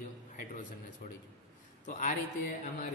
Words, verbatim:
હાઇડ્રોજનને છોડી ગયું. તો આ રીતે આમાં